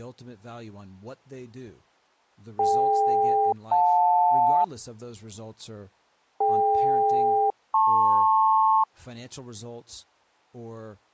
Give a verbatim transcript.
ultimate value on what they do, the results they get in life, regardless of those results are on parenting or financial results or